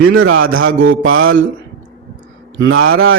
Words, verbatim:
बिन Radha Gopal Narayan